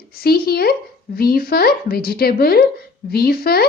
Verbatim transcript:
See here, V for vegetable, V for